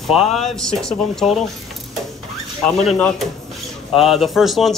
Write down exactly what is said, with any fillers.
Five, six of them total. I'm gonna knock uh, the first one's